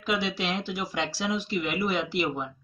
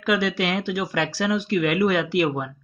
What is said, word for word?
कर देते हैं तो जो फ्रैक्शन है उसकी वैल्यू हो जाती है वन।